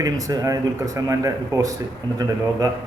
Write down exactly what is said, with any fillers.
films Dulquer സൽമാൻ്റെ post വന്നിട്ടുണ്ട് ലോക